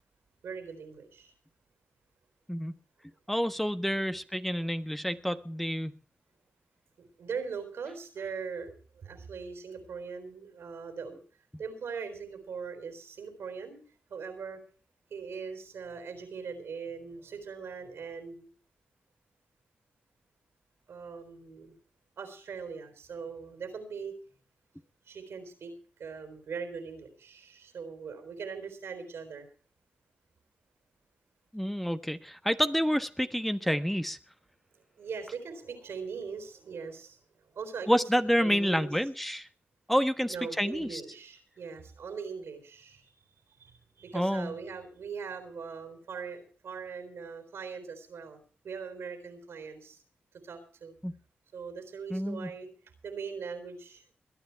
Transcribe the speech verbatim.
very good English. Hmm. Oh, so they're speaking in English. I thought they. They're locals. They're actually Singaporean. Uh, the the employer in Singapore is Singaporean. However, he is uh, educated in Switzerland and um, Australia. So definitely, she can speak um, very good English. So we can understand each other. Mm, okay, I thought they were speaking in Chinese. Yes, they can speak Chinese. Yes. Also, I can Was that speak their main Chinese. language? Oh, you can speak No, Chinese. English. Yes, only English. Because uh, Oh, we have we have uh, foreign foreign uh, clients as well. We have American clients to talk to, so that's the reason mm, why the main language.